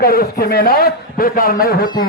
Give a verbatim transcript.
उसकी मेहनत बेकार नहीं होती।